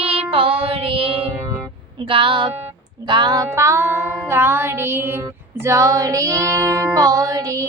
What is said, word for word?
পরে গা গা পা গা রে জলে পরে